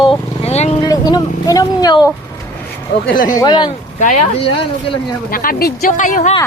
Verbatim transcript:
Yung inom, inom nyo. Okay lang yan. Walang, kaya? Hindi yan, okay lang yan. Nakabidyo kayo ha.